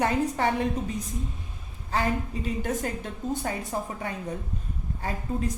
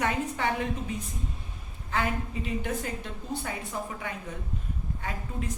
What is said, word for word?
Sine is parallel to B C and it intersects the two sides of a triangle at two dis